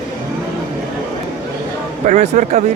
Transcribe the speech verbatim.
परमेश्वर का भी